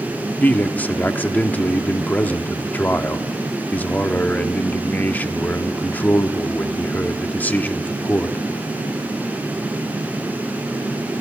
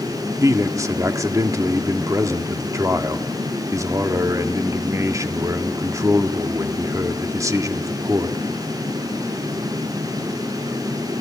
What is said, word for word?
Felix had accidentally been present at the trial. His horror and indignation were uncontrollable when he heard the decision of the court.